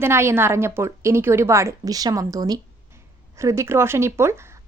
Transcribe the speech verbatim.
വിവാഹിതനായി എന്നറിഞ്ഞപ്പോൾ എനിക്ക് ഒരുപാട് വിഷമം തോന്നി. ഹൃതിക് റോഷൻ ഇപ്പോൾ